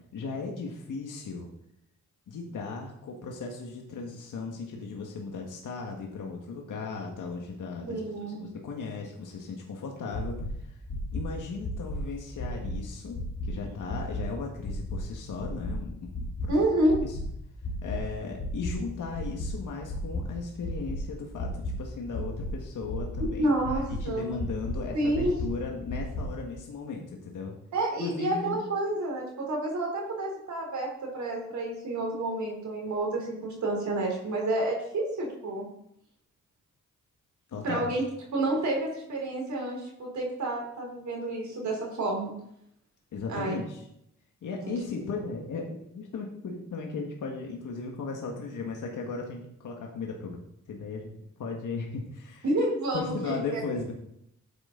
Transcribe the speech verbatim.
Já é difícil lidar com processos de transição, no sentido de você mudar de estado, ir para outro lugar, estar longe da- das pessoas que Sim. você conhece, que você se sente confortável. Imagina então vivenciar isso, que já tá, já é uma crise por si só, né? Um, um processo Uhum. difícil. É, e juntar isso mais com a experiência do fato, tipo assim, da outra pessoa também estar ali te Nossa, demandando essa sim. abertura nessa hora, nesse momento, entendeu? É, e, e é aquela Inclusive, coisa, né? Tipo, talvez ela até pudesse estar aberta pra, pra isso em outro momento, em uma outra circunstância, né? Tipo, mas é, é difícil, tipo, pra total. alguém que, tipo, não teve essa experiência antes, tipo, ter que estar tá, tá vivendo isso dessa forma. Ai, Exatamente. E, é, e sim, pois é, é justamente por isso também que a gente pode, inclusive, conversar outro dia, mas só que agora eu tenho que colocar comida pro gato, e daí a gente pode vamos, continuar Kika. depois.